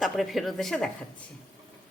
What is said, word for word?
তারপরে ফেরত এসে দেখাচ্ছি।